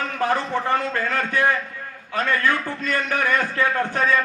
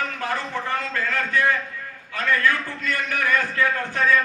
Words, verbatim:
મારું પોતાનું બેનર છે અને યુટ્યુબ ની અંદર એસ કે નર્સરી